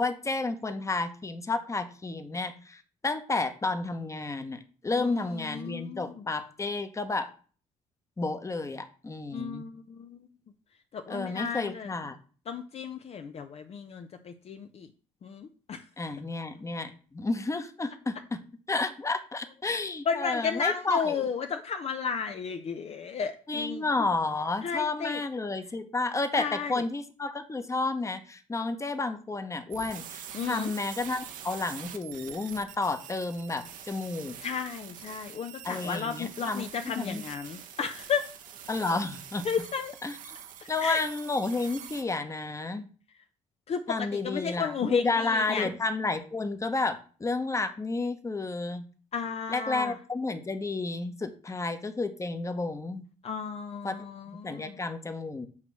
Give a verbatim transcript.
ว่าเจ้เป็นคนทาครีมชอบทาครีมเนี่ยตั้งแต่ตอนทำงานอะเริ่มทำงานเรียนจบปั๊บเจ้ก็แบบโบ๊ะเลยอะอืมอืมแต่เออ้วนไม่ได้อไม่เคยเลยขาดต้องจิ้มเข็มเดี๋ยวไว้มีเงินจะไปจิ้มอีกหืม อ่าเนี่ยเนี่ย วันเออวันๆก็นั่งดูไม่ปล่อยว่าต้องทำอะไรอย่างเงี้ยอืมจริงเหรอใช่ชอบสิมากเลยใช่ป่ะเออแต่ใช่แต่คนที่ชอบก็คือชอบนะน้องเจ้บางคนน่ะอ้วนอืม ทำแม้กระทั่งเอาหลังหูมาต่อเติมแบบจมูกใช่ใช่อ้วนก็อะไรกะว่ารอบอย่างเงี้ยรอบนี้จะทำทำอย่างนั้น ๆอ๋อเหรอระวังโง่เฮงเสียนะคือปกทำดีติก็ไม่ใช่ๆล่ะคนหูเฮงดีมีดาราไงเดี๋ยวทำหลายคนก็แบบเรื่องหลักนี่คืออ่แรากๆก็เหมือนจะดีสุดท้ายก็คือเจ๊งกระบงอ๋อเพราะสัญญกรรมจมูก